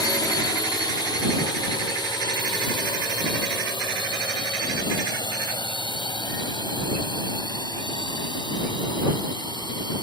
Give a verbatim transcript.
(no speech)